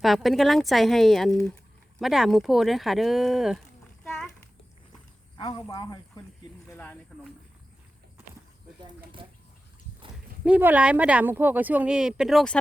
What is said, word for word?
ฝากเป็นกำลังใจให้อันมาดามหมูโพด้วยค่ะเด้อจ้าเอาเขาบอกให้คนกินเวลาในขนมไปแจ้งกันไปมีบ่หลายมาดามหมูโพก็ช่วงนี้เป็นโรค